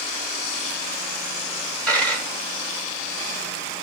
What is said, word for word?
(no speech)